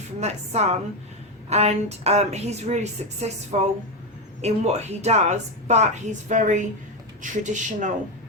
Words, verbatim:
from that son, and um, he's really successful in what he does, but he's very traditional.